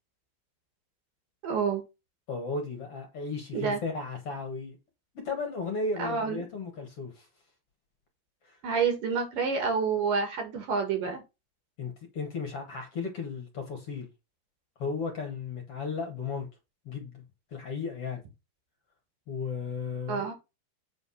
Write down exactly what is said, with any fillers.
أوه. اقعدي بقى عيشي في ده ساعة ساعوي بتمن أغنية من اه أغنيات أم كلثوم. عايز دماغ رايق أو حد فاضي بقى؟ انت انت مش ه- هحكي لك التفاصيل. هو كان متعلق بمامته جدا في الحقيقة يعني. و... اه